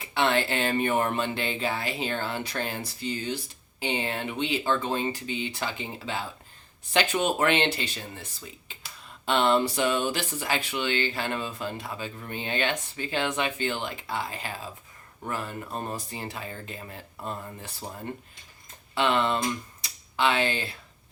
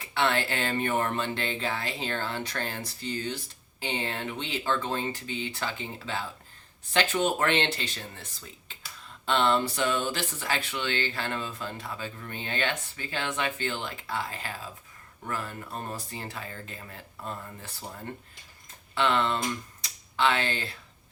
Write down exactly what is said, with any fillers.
I am your Monday guy here on Transfused, and we are going to be talking about sexual orientation this week. Um, so this is actually kind of a fun topic for me, I guess, because I feel like I have run almost the entire gamut on this one. Um, I